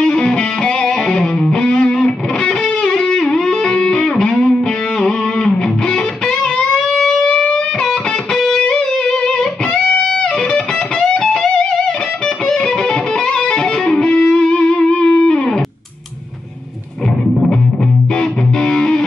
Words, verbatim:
(no speech)